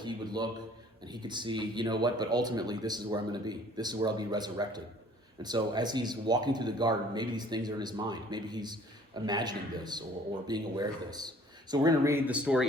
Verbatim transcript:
He would look and he could see, you know what, but ultimately this is where I'm going to be. This is where I'll be resurrected. And so as he's walking through the garden, maybe these things are in his mind. Maybe he's imagining this or, or being aware of this. So we're going to read the story